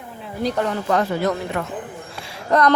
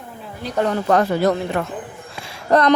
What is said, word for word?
નીકળવાનું પાછો જો મિત્રો.